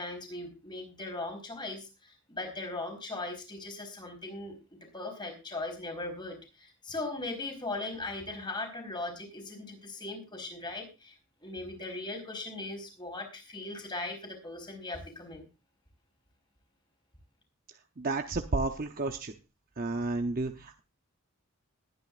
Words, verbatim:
Sometimes we make the wrong choice, but the wrong choice teaches us something the perfect choice never would. So maybe following either heart or logic isn't the same question, right? Maybe the real question is what feels right for the person we are becoming. That's a powerful question. And uh,